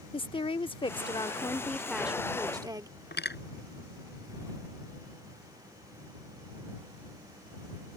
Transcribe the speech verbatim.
His theory was fixed around corned beef hash with poached egg.